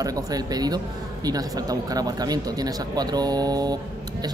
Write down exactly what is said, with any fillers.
recoger el pedido y no hace falta buscar aparcamiento. Tiene esas cuatro